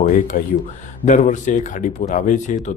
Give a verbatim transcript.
એક કહ્યું, દર વર્ષે ખાડીપુર આવે છે તો